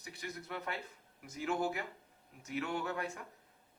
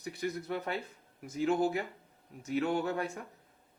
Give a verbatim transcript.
sixty six by five zero हो गया, zero होगा भाई साहब,